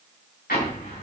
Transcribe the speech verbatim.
(no speech)